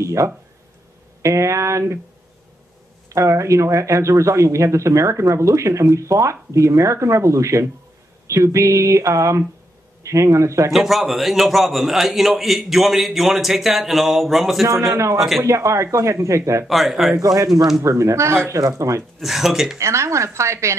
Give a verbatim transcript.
media. And, uh, you know, as a result, you know, we had this American Revolution, and we fought the American Revolution to be, um, hang on a second. No problem, no problem. Uh, you know, do you want me to, do you want to take that, and I'll run with it no, for a minute? No, no, no. Okay. Well, yeah, all right, go ahead and take that. All right, all right. All right, go ahead and run for a minute. Well, I'll shut off the mic. Okay. And I want to pipe in